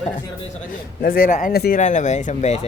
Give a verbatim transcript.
Nasira na yun sa kanya. Nasira, ay nasira na ba isang beses?